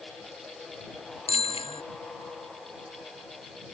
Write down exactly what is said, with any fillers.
(no speech)